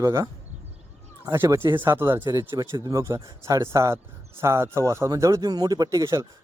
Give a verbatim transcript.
बघा असे बच्चे हे सात हजारचे रेटचे बच्चे तुम्ही बघता साडेसात सात सव्वा सात म्हणजे जेवढी तुम्ही मोठी पट्टी घेशाल